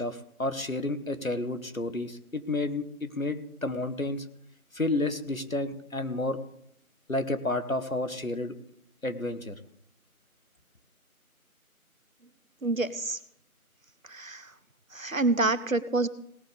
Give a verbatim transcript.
stuff or sharing a childhood stories. It made it made the mountains feel less distant and more like a part of our shared adventure. Yes, and that trek was